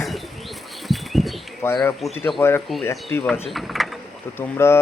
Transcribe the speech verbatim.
পায়রা প্রতিটা পায়রা খুব অ্যাক্টিভ আছে। তো তোমরা